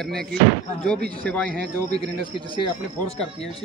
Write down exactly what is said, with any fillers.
करने की जो भी सेवाएं हैं, जो भी ग्रीनर्स की जिससे अपने फोर्स करती है